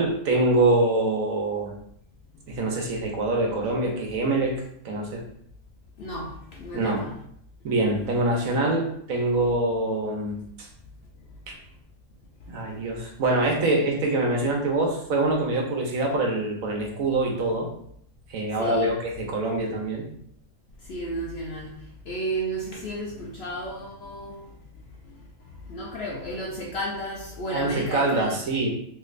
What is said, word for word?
Tengo, es que no sé si es de Ecuador o de Colombia, que es Emelec, que no sé. No, no. No. Bien, tengo Nacional, tengo... Ay, Dios. Bueno, este, este que me mencionaste vos fue uno que me dio curiosidad por el, por el escudo y todo. Eh, ahora sí. Veo que es de Colombia también. Sí, es nacional. Eh, no sé si has escuchado... No creo. El Once Caldas o el Once Caldas, sí.